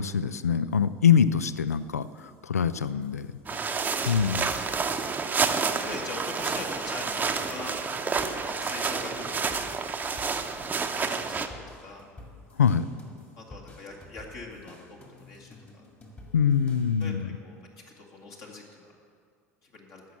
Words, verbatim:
しいですね。あの意味としてなんか捉えちゃうので、うん、はい。あとはなんか野球部の僕の練習とか、うん、やっぱりこう聞くとこうノスタルジックな気分になるというか。